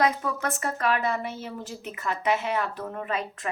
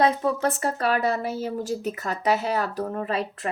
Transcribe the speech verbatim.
life purpose का card आना ये मुझे दिखाता है आप दोनों राइट ट्रैक